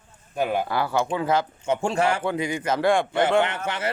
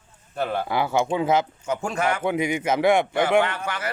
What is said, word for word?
นั่นแหละอ่าขอบคุณครับขอบคุณครับขอบคุณที่ติดตามเด้อไปเบิ่ง